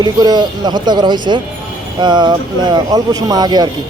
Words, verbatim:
গুলি করে হত্যা করা হয়েছে অল্প সময় আগে আর কি।